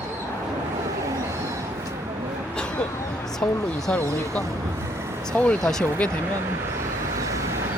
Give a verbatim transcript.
서울로 이사를 오니까 서울 다시 오게 되면